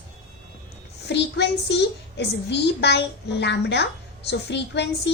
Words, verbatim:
Frequency is V by lambda. So frequency